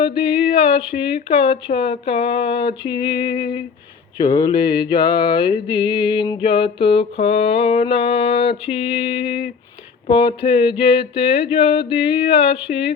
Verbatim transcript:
যদি আসি কাছাকাছি, চলে যায় দিন যতক্ষণ আছি, পথে যেতে যদি আসি